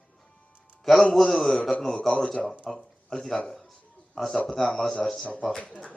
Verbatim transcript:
கிளம்பும்போது டக்குன்னு ஒரு கவர் வச்சு அழுத்திட்டாங்க. மனசு அப்போ தான் மனசு ஆச்சு அப்பா